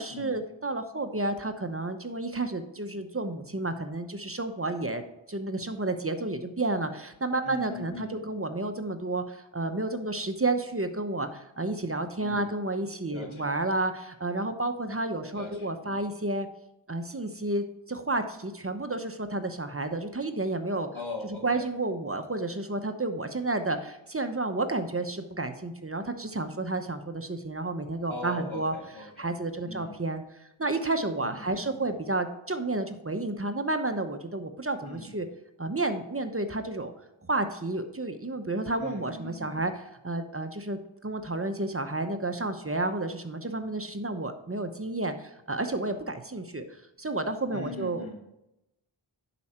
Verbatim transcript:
是到了后边儿，她可能因为一开始就是做母亲嘛，可能就是生活也就那个生活的节奏也就变了。那慢慢地可能她就跟我没有这么多呃，没有这么多时间去跟我，呃，一起聊天啊，跟我一起玩了儿啦。呃，然后包括她有时候给我了解。发一些，呃，信息，这话题全部都是说她的小孩的，就她一点也没有就是哦，OK。关心过我，或者是说她对我现在的现状，我感觉是不感兴趣。然后她只想说她想说的事情，然后每天给我发很哦多孩子的这，OK，OK。个照片。那一开始我还是会比较正面地去回应她，那慢慢地我觉得我不知道怎么嗯。去，呃，面面对她这种话题。就因为比如说她问我什么小嗯。孩呃，呃，就是跟我讨论一些小孩那个上学呀，或者是什么这方面的事情，那我没有经验，呃，而且我也不感兴趣。所以我到后面我嗯嗯就嗯。